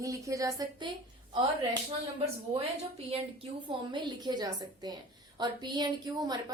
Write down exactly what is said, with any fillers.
लिखे जा सकते, और रैशनल नंबर्स वो हैं जो पी एंड क्यू फॉर्म में लिखे जा सकते हैं। और पी एंड क्यू हमारे पास